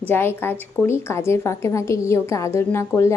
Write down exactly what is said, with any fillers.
যাই কাজ করি কাজের ফাঁকে ফাঁকে গিয়ে ওকে আদর না করলে